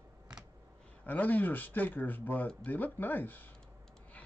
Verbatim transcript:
I know these are stickers, but they look nice.